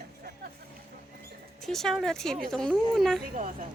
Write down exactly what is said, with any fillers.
ที่เช่าเรือถีบอยู่ตรงนู้นนะ